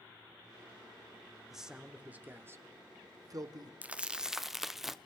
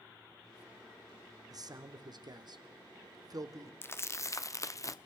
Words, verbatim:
The sound of his gasp filled the